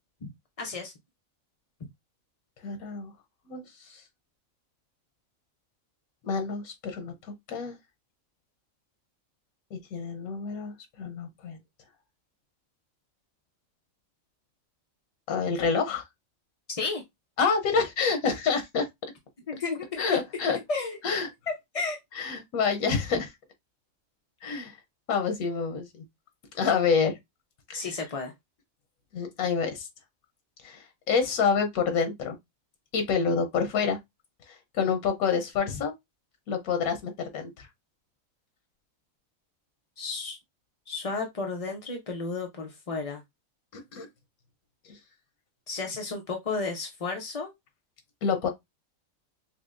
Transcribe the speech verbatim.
Así es. Cara, ojos. Manos, pero no toca. Y tiene números, pero no cuenta. Oh, ¿el reloj? Sí. Ah, mira. Vaya. Vamos, sí, vamos, sí. A ver. Sí se puede. Ahí va esto. Es suave por dentro y peludo por fuera. Con un poco de esfuerzo lo podrás meter dentro. Suave por dentro y peludo por fuera. Si haces un poco de esfuerzo, lo, po